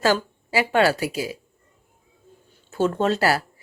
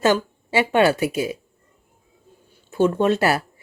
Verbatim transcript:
থাকতাম এক পাড়া থেকে। ফুটবলটা